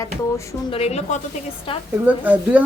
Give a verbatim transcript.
এত সুন্দর। এগুলো কত থেকে স্টার্ট? এগুলো